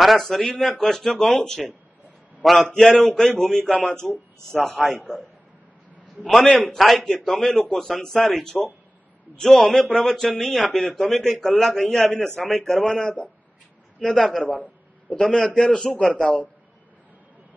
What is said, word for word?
મારા શરીરના કષ્ટ ઘણું છે, પણ અત્યારે હું કઈ ભૂમિકામાં છું? સહાય કરે. મને એમ થાય કે તમે લોકો સંસારી છો, જો અમે પ્રવચન નહીં આપીને તમે કઈ કલાક અહીંયા આવીને સમય કરવાના હતા, નતા કરવાના, તો તમે અત્યારે શું કરતા હોત?